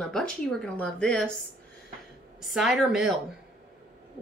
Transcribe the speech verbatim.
A bunch of you are going to love this. Cider Mill.